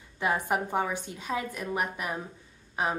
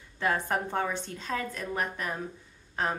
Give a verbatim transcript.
the sunflower seed heads and let them um,